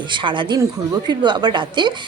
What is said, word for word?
সারাদিন ঘুরবো ফিরবো, আবার রাতে